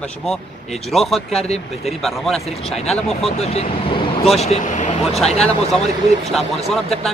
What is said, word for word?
و شما اجرا خود کردیم. بهترین برنامه را از طریق چینل ما خود داشتیم داشتیم با چینل ما زمانی که بودیم پیش افغانستان هم